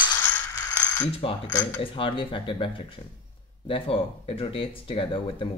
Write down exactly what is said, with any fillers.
Each particle is hardly affected by friction. Therefore, it rotates together with the movement.